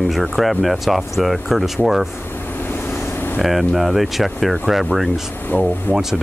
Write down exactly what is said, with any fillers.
or crab nets off the Curtis Wharf, and uh, they check their crab rings oh once a day.